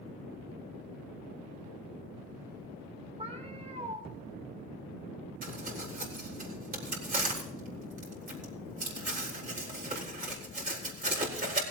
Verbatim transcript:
(no speech)